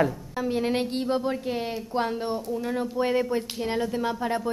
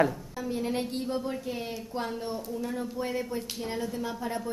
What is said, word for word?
También en equipo, porque cuando uno no puede, pues tiene a los demás para apoyar.